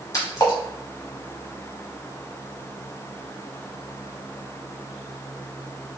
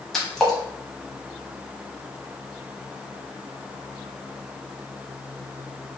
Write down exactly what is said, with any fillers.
(no speech)